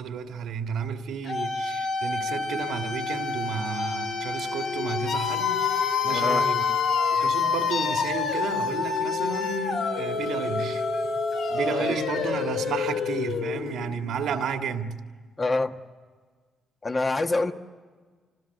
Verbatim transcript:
دلوقتي حاليا كان عامل فيه ريميكسات كده مع ذا ويكند ومع ترافيس سكوت ومع كذا حد ماشي اه عليه. كصوت برضو مثالي وكده هقول لك مثلا آه، بيلي ايليش. بيلي ايليش برضو انا بسمعها كتير فاهم يعني معلق معايا جامد. اه انا عايز اقول